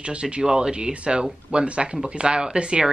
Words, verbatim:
just a duology, so when the second book is out, the series